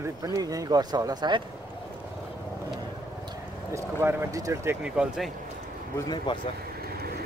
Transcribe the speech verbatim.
पनि यही गर्छ होला सायद। यसको बारेमा डिटेल टेक्निकल चाहिँ बुझ्नै पर्छ।